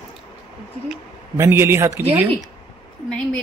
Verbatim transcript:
बहन ये ली हाथ की नहीं